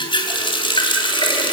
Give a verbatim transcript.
(no speech)